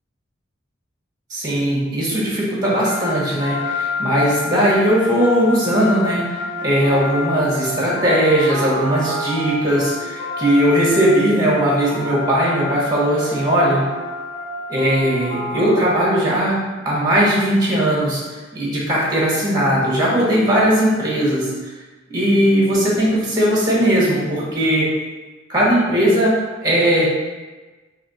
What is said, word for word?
Sim, isso dificulta bastante, né. Mas daí eu vou usando, né, eh, algumas estratégias, algumas dicas que eu recebi, né, uma vez do meu pai. Meu pai falou assim: "Olha, eh, eu trabalho já há mais de vinte anos e de carteira assinada, eu já rodei várias empresas, e você tem que ser você mesmo, porque cada empresa é